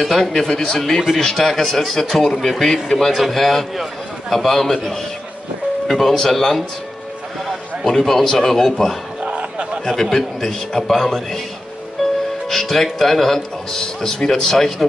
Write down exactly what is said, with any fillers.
Wir danken dir für diese Liebe, die stärker ist als der Tod. Und wir beten gemeinsam, Herr, erbarme dich über unser Land und über unser Europa. Herr, wir bitten dich, erbarme dich. Streck deine Hand aus, dass wieder Zeichen und